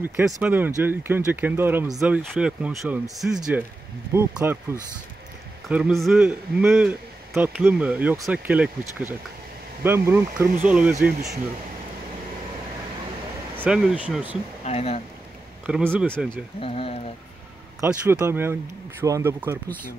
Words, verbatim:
Bir kesmeden önce ilk önce kendi aramızda şöyle konuşalım. Sizce bu karpuz kırmızı mı, tatlı mı, yoksa kelek mi çıkacak? Ben bunun kırmızı olabileceğini düşünüyorum. Sen ne düşünüyorsun? Aynen. Kırmızı mı sence? Hı hı, evet. Kaç kilo tahminen şu anda bu karpuz?